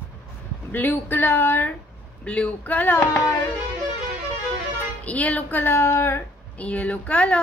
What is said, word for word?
blue color, blue color, yellow color, yellow color.